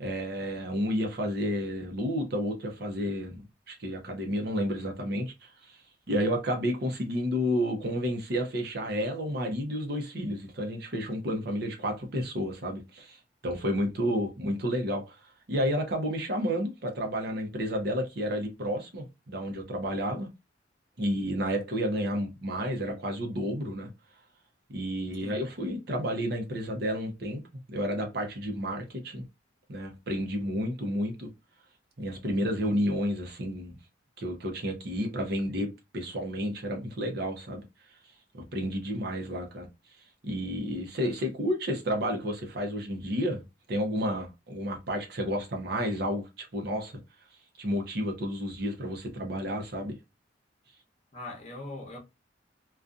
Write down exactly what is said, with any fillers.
É, um ia fazer luta, o outro ia fazer, acho que academia, não lembro exatamente. E aí eu acabei conseguindo convencer a fechar ela, o marido e os dois filhos. Então a gente fechou um plano família de quatro pessoas, sabe? Então foi muito, muito legal. E aí ela acabou me chamando para trabalhar na empresa dela, que era ali próximo da onde eu trabalhava. E na época eu ia ganhar mais, era quase o dobro, né? E aí eu fui, trabalhei na empresa dela um tempo. Eu era da parte de marketing, né? Aprendi muito, muito. Minhas primeiras reuniões, assim, que eu, que eu tinha que ir para vender pessoalmente, era muito legal, sabe? Eu aprendi demais lá, cara. E você curte esse trabalho que você faz hoje em dia? Tem alguma, alguma parte que você gosta mais? Algo que, tipo, nossa, te motiva todos os dias para você trabalhar, sabe? Ah, eu, eu